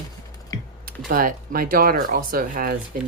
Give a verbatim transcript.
But my daughter also has been